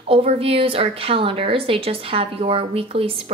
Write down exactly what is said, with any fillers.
overviews or calendars. They just have your weekly spread